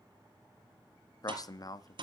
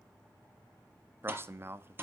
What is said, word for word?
across the mouth of